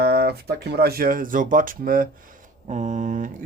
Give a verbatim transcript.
W takim razie zobaczmy